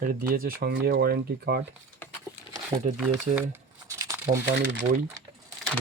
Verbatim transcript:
এটা দিয়েছে সঙ্গে ওয়ারেন্টি কার্ড, এটা দিয়েছে কোম্পানির বই।